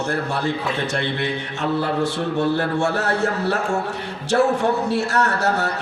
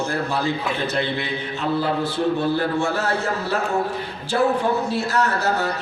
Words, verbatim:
এর মালিক হতে চাইবে। আল্লাহ রাসূল বললেন ওয়ালা ইয়ামলাউ জাওফা ইবনি আদম